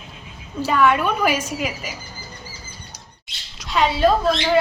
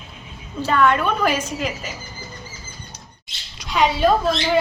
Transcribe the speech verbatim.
দারুণ হয়েছে খেতে। হ্যালো বন্ধুরা।